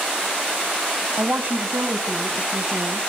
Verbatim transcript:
I want you to go with me if you do.